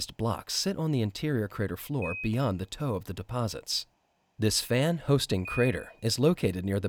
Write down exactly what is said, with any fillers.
blocks sit on the interior crater floor beyond the toe of the deposits. This fan-hosting crater is located near the